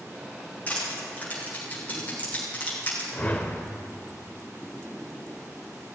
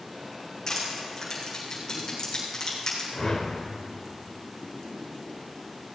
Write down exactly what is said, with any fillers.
(no speech)